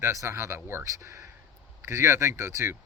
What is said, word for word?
That's not how that works. Because you got to think though too,